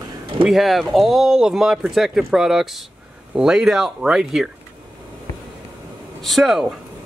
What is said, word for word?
We have all of my protective products laid out right here. So,